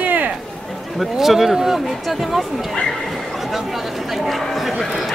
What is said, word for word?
めっちゃ出るね。めっちゃ出ますね。